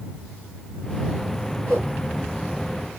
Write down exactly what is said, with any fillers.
(no speech)